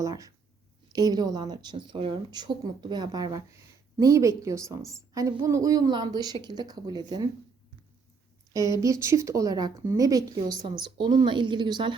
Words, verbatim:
Evli olanlar için soruyorum. Çok mutlu bir haber var. Neyi bekliyorsanız. Hani bunu uyumlandığı şekilde kabul edin. Ee, bir çift olarak ne bekliyorsanız onunla ilgili güzel